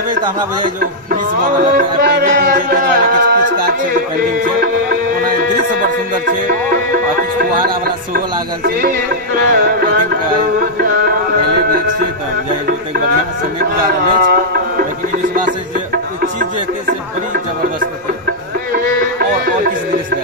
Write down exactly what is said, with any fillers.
हमरा बुझाय जो फिनिश भ गेल किछ काज छै पेंडिंग छै ओना दृश्य बड़ सुंदर छै और किछ फुहारा वाला सेहो लागल छै पहले देख छी त बुझाय जो तक बढ़िया से नहीं बुझा रहल छै लेकिन ई विश्वास है जे चीज जे के से बड़ी जबरदस्त है और और किस दृश्य